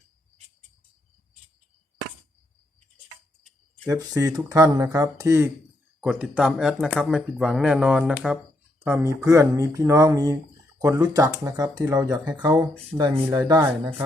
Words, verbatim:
เอฟ ซี ทุกท่านนะครับที่กดติดตามแอดนะครับไม่ผิดหวังแน่นอนนะครับถ้ามีเพื่อนมีพี่น้องมีคนรู้จักนะครับที่เราอยากให้เขาได้มีรายได้นะครับ